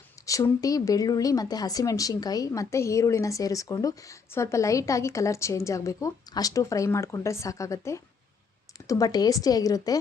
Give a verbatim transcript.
ಶುಂಠಿ, ಬೆಳ್ಳುಳ್ಳಿ ಮತ್ತು ಹಸಿಮೆಣಸಿನ್ಕಾಯಿ ಮತ್ತು ಈರುಳ್ಳಿನ ಸೇರಿಸ್ಕೊಂಡು ಸ್ವಲ್ಪ ಲೈಟಾಗಿ ಕಲರ್ ಚೇಂಜ್ ಆಗಬೇಕು, ಅಷ್ಟು ಫ್ರೈ ಮಾಡಿಕೊಂಡ್ರೆ ಸಾಕಾಗುತ್ತೆ. ತುಂಬ ಟೇಸ್ಟಿಯಾಗಿರುತ್ತೆ.